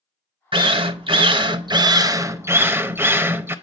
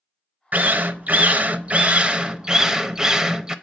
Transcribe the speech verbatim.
(no speech)